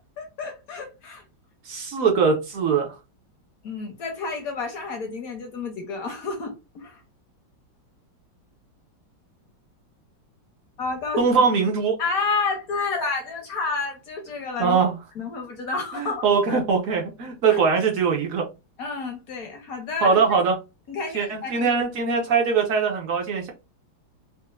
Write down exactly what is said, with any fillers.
四个字。嗯，再猜一个吧，上海的景点就这么几个。啊，东方明珠。啊，对了，就差就这个了，啊、你可能会不知道。OK OK， 那果然是只有一个。嗯，对，好的。好的好的，今天今天今天猜这个猜的很高兴。